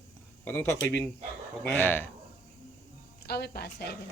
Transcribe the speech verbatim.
เราต้องทอดไฟบินออกมาเอาไปป่าใส่ไป